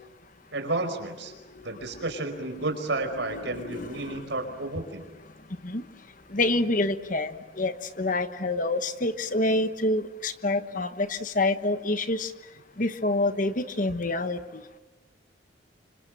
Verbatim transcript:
Advancements. The discussion in good sci fi can be really thought provoking. Mhm. They really can. It's like a low stakes way to explore complex societal issues before they became reality.